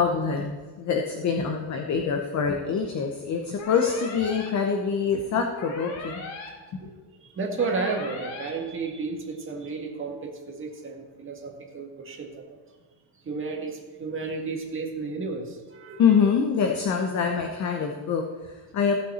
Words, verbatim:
problem that's been on my radar for ages. It's supposed to be incredibly thought provoking. That's what I have heard. Apparently, it deals with some really complex physics and philosophical questions about humanity's, humanity's place in the universe. Mm-hmm. That sounds like my kind of book. I